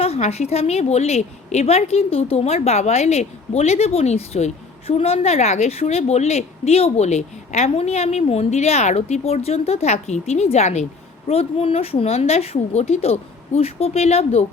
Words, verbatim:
হাসি থামিয়ে বললে, এবার কিন্তু তোমার বাবা এলে বলে দেবো নিশ্চয়ই। সুনন্দা রাগের সুরে বললে, দিও বলে, এমনই আমি মন্দিরে আরতি পর্যন্ত থাকি, তিনি জানেন। ক্রোধপূর্ণ সুনন্দার সুগঠিত পুষ্পপেলব